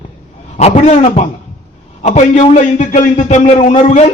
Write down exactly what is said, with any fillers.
அப்படிதான் நினைப்பாங்க. அப்ப இங்க உள்ள இந்துக்கள், இந்து தமிழர் உணர்வுகள்